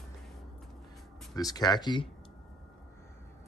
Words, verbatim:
This khaki